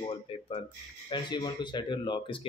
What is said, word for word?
wallpaper. Friends, we want to set your lock screen